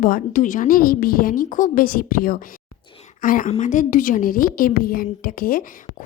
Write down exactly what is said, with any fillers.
বর দুজনেরই বিরিয়ানি খুব বেশি প্রিয়, আর আমাদের দুজনেরই এই বিরিয়ানিটাকে